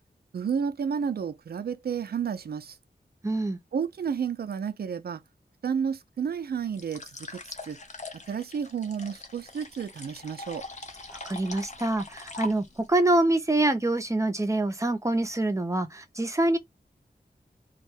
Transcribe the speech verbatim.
工夫の手間などを比べて判断します。うん。大きな変化がなければ、負担の少ない範囲で続けつつ、新しい方法も少しずつ試しましょう。わかりました。あの、他のお店や業種の事例を参考にするのは、実際に